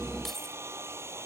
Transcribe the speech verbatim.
(no speech)